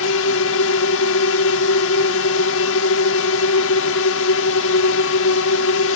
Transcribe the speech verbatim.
(no speech)